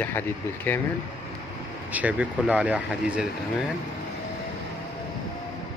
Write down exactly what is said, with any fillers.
حديد بالكامل، شبك كله عليها حديد زي الأمان.